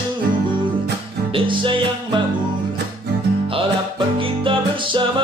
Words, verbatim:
subur, desa yang makmur, harapan kita bersama.